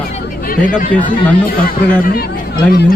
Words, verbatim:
take up చేసి నన్ను collector గారిని అలాగే